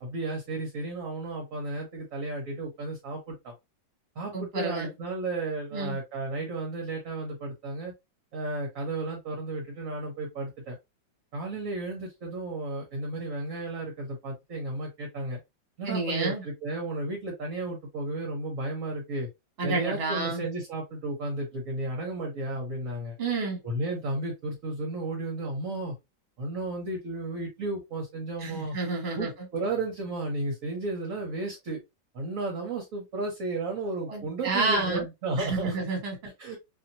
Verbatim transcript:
அப்படியா? சரி, சரின்னு அவனும் அப்ப அந்த நேரத்துக்கு தலையாட்டிட்டு உட்கார்ந்து சாப்புட்டான். சாப்புட்டு சூப்பருங்க. அடுத்த நாளு ம். நான் க நைட்டு வந்து லேட்டா வந்து படுத்தாங்க. அ கதவெல்லாம் தொறந்து விட்டுட்டு நானும் போய் படுத்துட்டேன். காலையில எழுந்திரிச்சதும் இந்த மாரி வெங்காயம்லாம் இருக்கிறத பார்த்துட்டு எங்க அம்மா கேட்டாங்க. "என்னடா சரிங்க. பண்ணி வச்சிருக்க? உன்ன வீட்ல தனியா விட்டு போகவே ரொம்ப பயமா இருக்கு. அடடடா! எதையாச்சும் ஒண்ணு செஞ்சு சாப்பிட்டுட்டு உட்கார்ந்துட்டு இருக்க. நீ அடங்க மாட்டியா?" அப்படின்னாங்க. ம். உடனே என் தம்பி துரு துரு துருன்னு ஓடி வந்து, "அம்மா அண்ணன் வந்து இட்லி இட்லி உப்புமா செஞ்சாம்மா. சூப்பரா இருந்துச்சும்மா. நீங்க செஞ்சதெல்லாம் வேஸ்ட்டு. அண்ணா தாம்மா சூப்பரா செய்றான்னு" ஒரு குண்டு ஆ. தூக்கி போட்டான்.